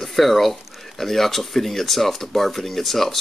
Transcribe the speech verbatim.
the ferrule and the axle fitting itself, the bar fitting itself.